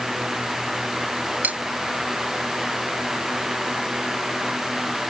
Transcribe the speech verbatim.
(no speech)